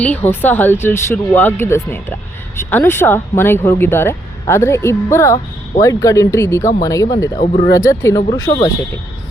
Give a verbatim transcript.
ಇಲ್ಲಿ ಹೊಸ ಹಲ್ಚಲ್ ಶುರುವಾಗಿದೆ ಸ್ನೇಹಿತರೆ. ಅನುಷಾ ಮನೆಗೆ ಹೋಗಿದ್ದಾರೆ, ಆದರೆ ಇಬ್ಬರ ವೈಲ್ಡ್ ಕಾರ್ಡ್ ಎಂಟ್ರಿ ಇದೀಗ ಮನೆಗೆ ಬಂದಿದೆ. ಒಬ್ಬರು ರಜತ್, ಇನ್ನೊಬ್ಬರು ಶೋಭಾ ಶೆಟ್ಟಿ.